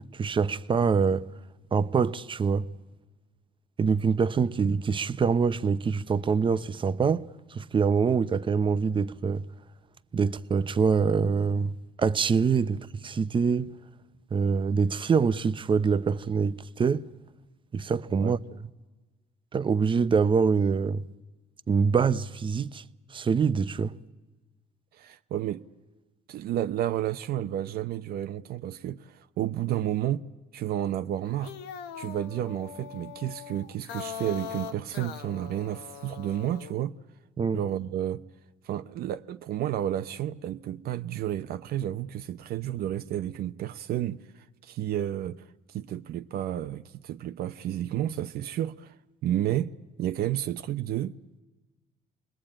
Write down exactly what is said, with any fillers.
Tu cherches pas euh, un pote, tu vois. Et donc une personne qui est, qui est super moche, mais avec qui tu t'entends bien, c'est sympa. Sauf qu'il y a un moment où tu as quand même envie d'être, euh, d'être, euh, tu vois, euh, attiré, d'être excité, euh, d'être fier aussi, tu vois, de la personne avec qui t'es. Et ça, pour Ouais. moi, t'es obligé d'avoir une, une base physique solide, tu vois. Ouais, mais t- la, la relation, elle va jamais durer longtemps parce que au bout d'un moment, tu vas en avoir marre. Tu vas dire, mais en fait, mais qu'est-ce que qu'est-ce que je fais avec une personne qui en a rien à foutre de moi, tu vois? Mm. Genre, euh, enfin, la- pour moi, la relation, elle peut pas durer. Après, j'avoue que c'est très dur de rester avec une personne qui euh, qui te plaît pas, euh, qui te plaît pas physiquement, ça c'est sûr. Mais il y a quand même ce truc de